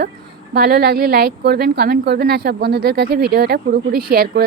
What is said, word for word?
ভালো লাগলে লাইক করবেন, কমেন্ট করবেন আর সব বন্ধুদের কাছে ভিডিওটা পুরোপুরি শেয়ার করে